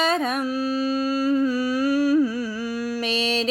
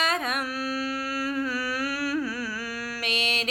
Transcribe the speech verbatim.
मेरे